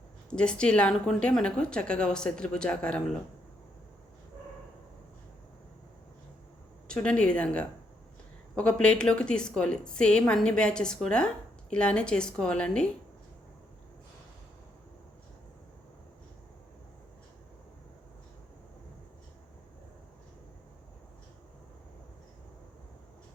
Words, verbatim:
Just ఇలా అనుకుంటే మనకు చక్కగా వస్తుంది త్రిభుజాకారంలో. చూడండి ఈ విధంగా ఒక ప్లేట్లోకి తీసుకోవాలి. సేమ్ అన్ని బ్యాచెస్ కూడా ఇలానే చేసుకోవాలండి.